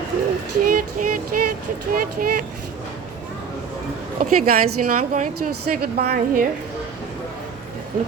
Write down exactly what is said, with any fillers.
Okay, guys, you know, I'm going to say goodbye here. Look